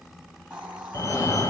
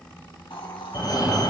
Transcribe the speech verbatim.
(no speech)